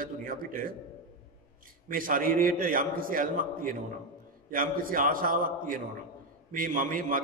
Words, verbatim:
තුනේ අපිට මේ ශරීරයට යම්කිසි ඇල්මක් තියෙනවා නම් යම්කිසි ආශාවක් තියෙනවා නම් මේ මම